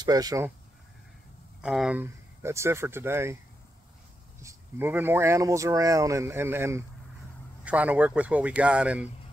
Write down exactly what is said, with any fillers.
special. Um, that's it for today. Just moving more animals around and, and, and trying to work with what we got and